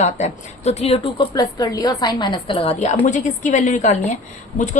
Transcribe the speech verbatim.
आता है। तो थ्री और टू को प्लस कर लिया और साइन माइनस का लगा दिया। अब मुझे किसकी वैल्यू निकालनी है, मुझको